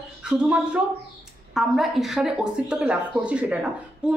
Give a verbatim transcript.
শুধুমাত্র আমরা ঈশ্বরের অস্তিত্বকে লাভ করছি সেটা না,